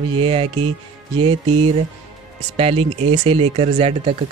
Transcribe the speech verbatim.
ये है कि ये तीर स्पेलिंग ए से लेकर जेड तक